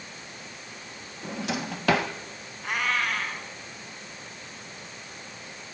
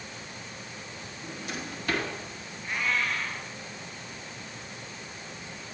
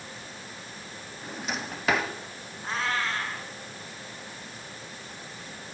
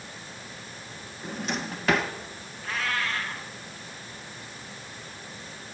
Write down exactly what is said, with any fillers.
(no speech)